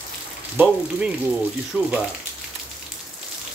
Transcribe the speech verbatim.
Bom domingo de chuva.